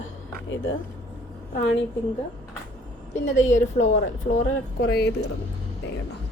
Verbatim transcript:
ഇത് റാണി പിങ്ക്, പിന്നെ ഇത് ഈ ഒരു ഫ്ലോറൽ ഫ്ലോറൽ കുറേ തീർന്നു കേട്ടോ.